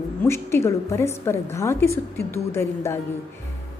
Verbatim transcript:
ಮುಷ್ಟಿಗಳು ಪರಸ್ಪರ ಘಾತಿಸುತ್ತಿದ್ದುದರಿಂದಾಗಿ